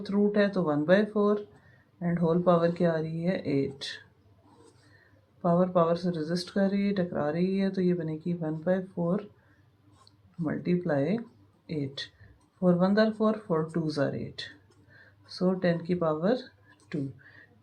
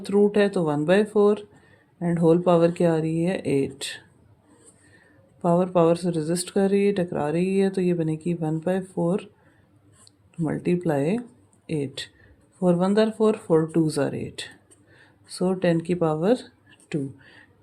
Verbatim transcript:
Root है तो one by four and whole power क्या आ रही है एट। पावर पावर से रेजिस्ट कर रही है, टकरा रही है, तो ये बनेगी one by four multiply eight. Four one tsar four, four to tsar eight, so ten की पावर टू।